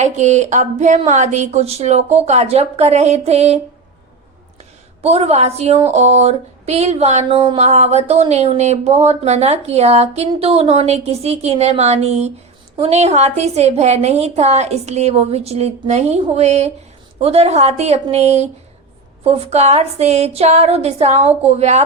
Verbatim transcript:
के अभ्यमादि कुछ लोगों का जप कर रहे थे। पूर्ववासियों और पीलवानों महावतों ने उन्हें बहुत मना किया, किंतु उन्होंने किसी की न मानी। उन्हें हाथी से भय नहीं था, इसलिए वो विचलित नहीं हुए। उधर हाथी अपने फुफकार से चारों दिशाओं को व्याप्त